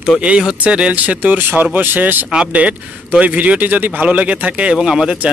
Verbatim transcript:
তো এই হচ্ছে রেল সেতুর সর্বশেষ আপডেট। তো এই ভিডিওটি যদি ভালো লেগে থাকে এবং আমাদের